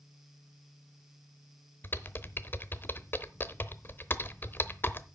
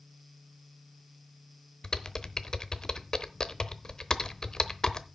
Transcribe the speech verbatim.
(no speech)